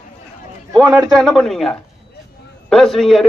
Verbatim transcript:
Phone அடிச்சா என்ன பண்ணுவீங்க? பேசுவீங்க.